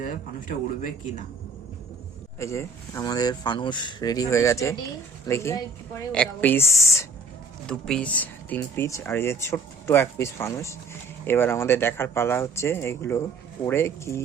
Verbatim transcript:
ফানুসটা উড়বে কি না। এই যে আমাদের ফানুস রেডি হয়ে গেছে, দেখি এক পিস, দু পিস, তিন পিস আর এই যে ছোট্ট এক পিস ফানুস। এবার আমাদের দেখার পালা হচ্ছে এগুলো উড়ে কি